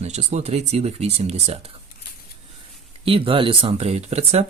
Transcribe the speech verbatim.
число три цілих вісім десятих. І далі сам привід прицепа.